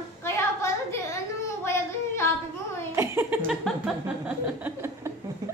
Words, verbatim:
Kaya pala, ano mo kaya doon yung Shopee mo eh.